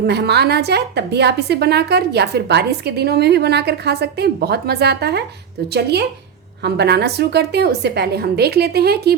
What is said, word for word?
मेहमान आ जाए तब भी आप इसे बनाकर या फिर बारिश के दिनों में भी बनाकर खा सकते हैं, बहुत मज़ा आता है। तो चलिए हम बनाना शुरू करते हैं। उससे पहले हम देख लेते हैं कि